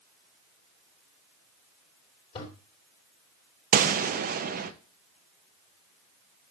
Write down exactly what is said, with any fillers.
(no speech)